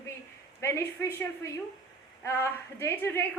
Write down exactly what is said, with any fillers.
be beneficial for you. Uh, day to day